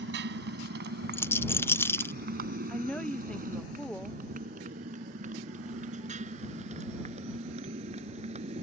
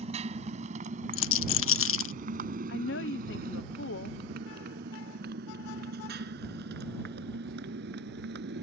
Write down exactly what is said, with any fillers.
I know you think me a fool.